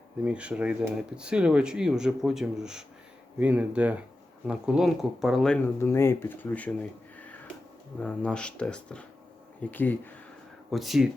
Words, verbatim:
З мікшера йде на підсилювач, і вже потім ж він йде на колонку, паралельно до неї підключений наш тестер, який оці